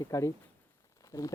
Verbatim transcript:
ठिकाणी.